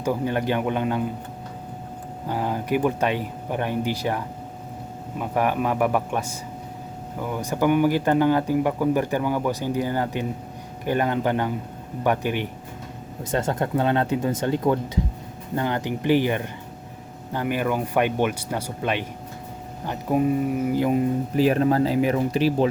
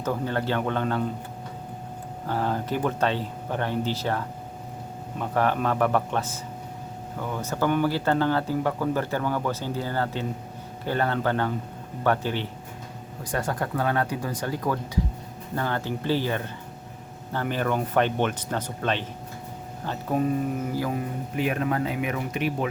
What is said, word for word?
Ito, nilagyan ko lang ng uh, cable tie para hindi siya maka, mababaklas. So, sa pamamagitan ng ating back converter mga boss, hindi na natin kailangan pa ng battery. So, sasakak na lang natin dun sa likod ng ating player na mayroong five volts na supply. At kung yung player naman ay mayroong three volts